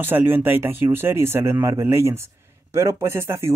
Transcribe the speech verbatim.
salió en Titan Hero Series, salió en Marvel Legends. Pero pues esta figura